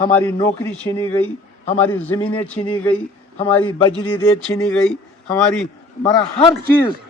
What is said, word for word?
हमारी नौकरी छीनी गई, हमारी ज़मीनें छीनी गई, हमारी बजरी रेत छीनी गई, हमारी हमारा हर चीज़